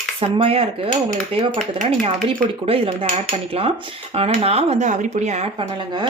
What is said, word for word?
செம்மையாக இருக்குது. உங்களுக்கு தேவைப்பட்டதுன்னா நீங்கள் அவரி பொடி கூட இதில் வந்து ஆட் பண்ணிக்கலாம். ஆனால் நான் வந்து அவரி பொடி ஆட் பண்ணலைங்க.